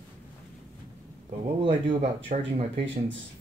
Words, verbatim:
But what will I do about charging my patients